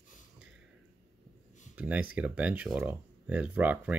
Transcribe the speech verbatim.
Be nice to get a bench auto. There's Rock Rain.